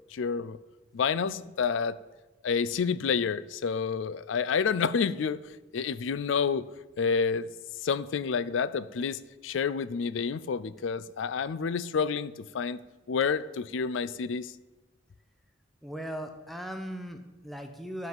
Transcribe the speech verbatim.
your vinyls that a C D player. So I, I don't know if you if you know uh, something like that. Uh, please share with me the info because I, I'm really struggling to find where to hear my C Ds. Well, I'm like you.